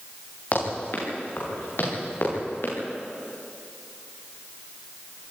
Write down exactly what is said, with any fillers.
(no speech)